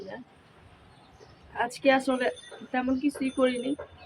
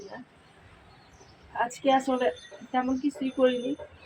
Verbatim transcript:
আজকে আসলে তেমন কিছুই করিনি।